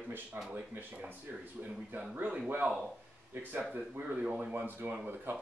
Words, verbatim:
on the Lake Michigan series, and we've done really well, except that we were the only ones doing it with a couple